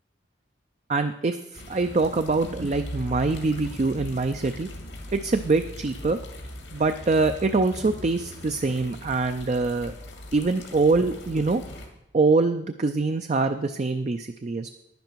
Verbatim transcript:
And if I talk about like my B B Q in my city, it's a bit cheaper, but uh, it also tastes the same. And uh, even all, you know, all the cuisines are the same basically as well.